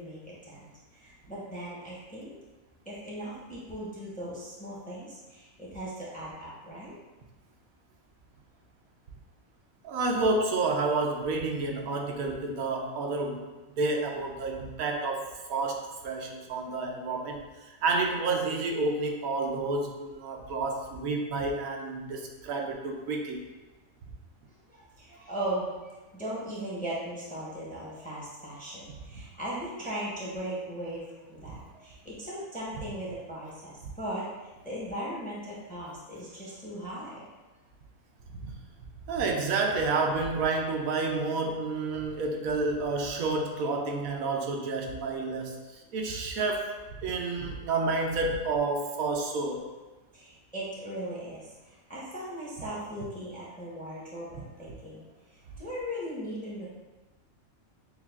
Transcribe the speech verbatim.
make attempt. But then I think if enough people do those small things, it has to add up, right? I hope so. I was reading an article the other day about the impact of fast fashion on the environment, and it was easy opening all those uh, clothes we buy and describe it too quickly. Oh, don't even get me started on fast fashion. I've been trying to break away from that. It's so tempting with the prices, but the environmental cost is just too high. Uh, exactly. I've been trying to buy more mm, ethical uh, short clothing and also just buy less. It's shift in the mindset of a soul. It really is. I found myself looking at my wardrobe and thinking, do I really need a